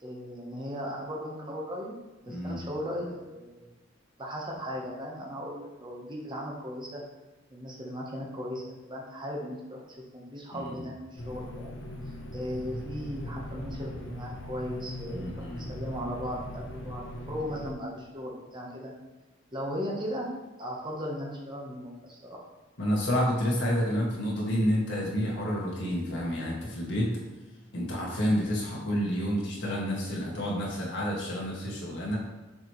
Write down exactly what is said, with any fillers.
إيه، ان هي انا برضه ممكن اقول رايي، بس انا مش امم هقول رايي بحسب حاجه، فاهم؟ انا هقول لك لو بيئه العمل كويسه، الناس اللي معاك هناك كويسه، تبقى انت حابب ان انت تروح تشوفهم، في صحاب هناك في الشغل، فاهم؟ إيه، في حتى النشر معاك كويس، إيه، تروحوا تسلموا على بعض، تقابلوا بعض، تخرجوا مثلا بعد الشغل بتاع كده. لو هي كده افضل ان انا اشتغل من المنطقه الصراحه. ما انا الصراحه كنت لسه عايز اكلمك في النقطه دي، ان انت يا زميلي حوار الروتين، فاهم؟ يعني انت في البيت انت حرفيا بتصحى كل يوم تشتغل نفس ال- هتقعد نفس القعده تشتغل نفس الشغلانه،